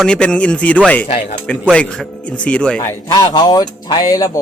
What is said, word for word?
ต้นนี้เป็นอินทรีย์ด้วยใช่ครับเป็นกล้วยอินทรีย์ด้วยใช่ถ้าเขาใช้ระบบ